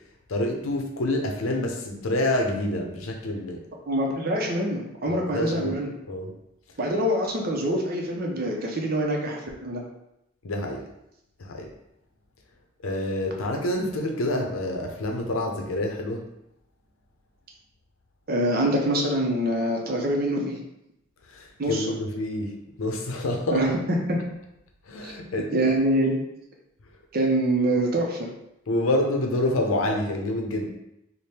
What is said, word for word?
طريقته في كل الافلام بس بطريقه جديده بشكل ما. وما بتزهقش منه، ما عمرك ما بتزهقش هتزهق منه. منه. اه. بعدين هو اصلا كان ظهوره في اي فيلم ب- كفيل ان هو ينجح الفيلم ده. دي حقيقة. دي حقيقة. آه تعالى كده نفتكر كده آه، افلام لطلعت زكريا حلوه. آه عندك مثلا آه ترغبي منه فيه نص. كده في نص. يعني كان تحفة. وبرضه دوره في ابو علي كان جامد جدا.